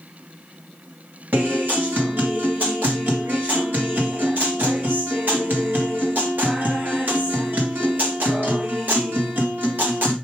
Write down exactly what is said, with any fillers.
(no speech)